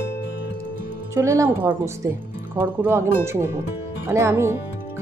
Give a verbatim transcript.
চলে এলাম ঘর মুছতে। ঘরগুলো আগে মুছে নেব। মানে আমি